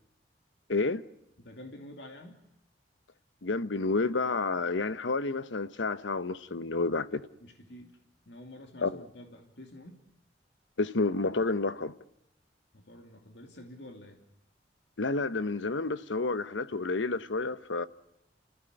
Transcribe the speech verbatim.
ايه؟ ده جنب نويبع يعني؟ جنب نويبع يعني حوالي مثلا ساعة ساعة ونص من نويبع كده. مش كتير. انا اول مره اسمع اسم اه. المطار ده، قلت لي اسمه ايه؟ اسمه مطار النقب. مطار النقب ده لسه جديد ولا ايه؟ لا لا، ده من زمان بس هو رحلاته قليلة شوية،